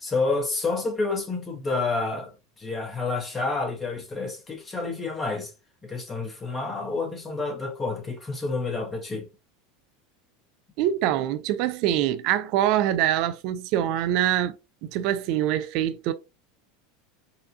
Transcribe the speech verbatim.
Só, só sobre o assunto da, de relaxar, aliviar o estresse, o que que te alivia mais? A questão de fumar ou a questão da, da corda? O que que funcionou melhor para ti? Então, tipo assim, a corda, ela funciona, tipo assim, o efeito.